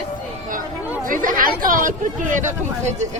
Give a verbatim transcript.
হালকা অল্প একটু এরকম হয়েছে।